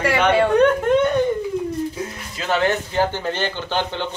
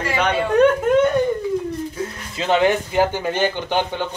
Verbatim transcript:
Y una vez, fíjate, me había cortado el pelo con